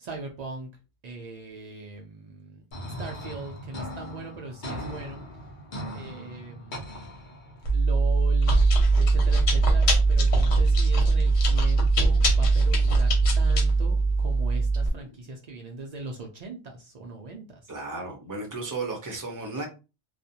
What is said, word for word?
Cyberpunk, eh, Starfield, que no es tan bueno, pero sí es bueno, eh, LOL, etcétera, etcétera, pero yo no sé si eso en el tiempo va a perdurar tanto como estas franquicias que vienen desde los ochentas o noventas. Claro, bueno, incluso los que son online.